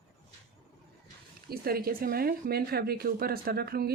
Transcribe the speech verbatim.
इस तरीके से मैं मेन फैब्रिक के ऊपर अस्तर रख लूँगी।